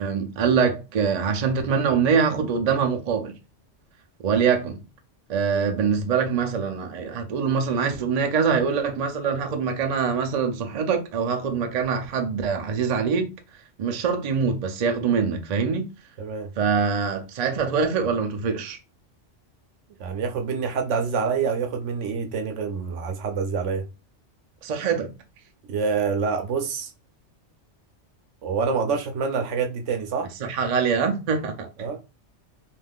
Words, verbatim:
قال لك آه، عشان تتمنى أمنية هاخد قدامها مقابل. وليكن آه، بالنسبة لك مثلا هتقول له مثلا عايز أمنية كذا، هيقول لك مثلا هاخد مكانها مثلا صحتك، أو هاخد مكانها حد عزيز عليك، مش شرط يموت بس ياخده منك، فاهمني؟ تمام. فساعتها توافق ولا ما توافقش؟ يعني ياخد مني حد عزيز عليا، او ياخد مني ايه تاني غير من عايز حد عزيز عليا؟ صحتك. يا لا بص، هو انا ما اقدرش اتمنى الحاجات دي تاني صح؟ الصحة غالية ها؟ اه.